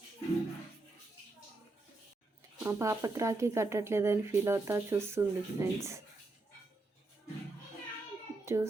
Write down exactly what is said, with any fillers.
మా పాపకి రాఖీ కట్టట్లేదని ఫీల్ అవుతా చూస్తుంది ఫ్రెండ్స్. చూ